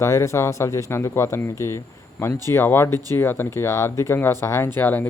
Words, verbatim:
ధైర్య సాహసాలు చేసినందుకు అతనికి మంచి అవార్డు ఇచ్చి అతనికి ఆర్థికంగా సహాయం చేయాలని